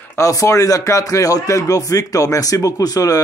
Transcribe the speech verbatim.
Uh, Florida quatre, Hotel Golf Victor. Merci beaucoup sur le